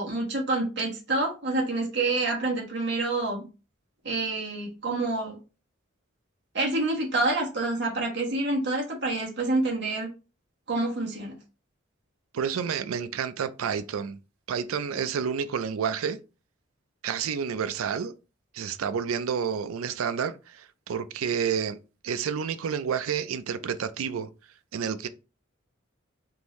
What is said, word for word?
mucho contexto, o sea, tienes que aprender primero eh, como el significado de las cosas, o sea, para qué sirven todo esto, para ya después entender cómo funciona. Por eso me, me encanta Python. Python es el único lenguaje casi universal que se está volviendo un estándar porque es el único lenguaje interpretativo en el que